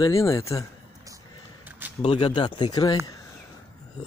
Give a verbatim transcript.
Долина — это благодатный край,